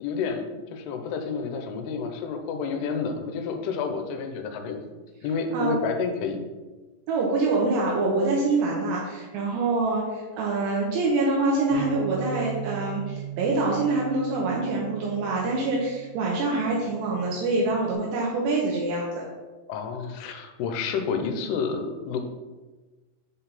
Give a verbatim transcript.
有点就是我不太清楚你在什么地方，是不是会不会有点冷？就是至少我这边觉得还是有风，因为因为啊。白天可以。那我估计我们俩我我在新西兰嘛，然后，呃，这边的话现在还没我在，呃，北岛，现在还不能算完全入冬吧，但是晚上还是挺冷的，所以一般我都会带厚被子这个样子。哦，我试过一次露